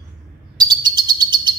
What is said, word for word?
(no speech)